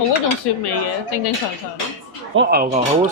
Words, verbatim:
我嗰種蒜味嘅，正正常常。我牛牛好